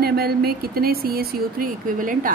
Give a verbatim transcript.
M L में कितने सी ए सी O three equivalent